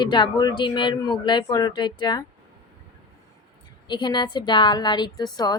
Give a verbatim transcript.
Double ডিমের মোগলাই পরোটা এটা। এখানে আছে ডাল আর একটু সস।